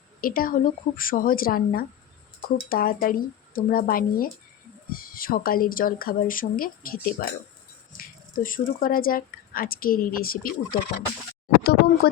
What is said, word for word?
এটা হলো খুব সহজ রান্না, খুব তাড়াতাড়ি তোমরা বানিয়ে সকালের জলখাবারের সঙ্গে খেতে পারো। তো শুরু করা যাক আজকের এই রেসিপি উত্তপম। উত্তপম